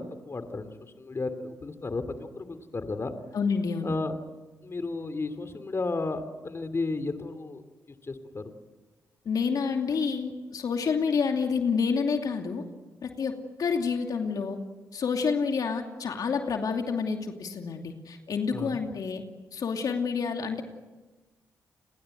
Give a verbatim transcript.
తక్కువ వాడతారండి. Social media ఉపయోగిస్తున్నారు కదా! ప్రతి ఒక్కరు ఉపయోగిస్తారు కదా! అవునండి. అవును. ఆహ్, మీరు ఈ సోషల్ మీడియా అనేది ఎంతవరకు యూజ్ చేసుకుంటారు? నేనా అండి, సోషల్ మీడియా అనేది నేననే కాదు, ప్రతి ఒక్కరి జీవితంలో సోషల్ మీడియా చాలా ప్రభావితం అనేది చూపిస్తుందండి. ఎందుకు ఆ! అంటే, సోషల్ మీడియాలో అంటే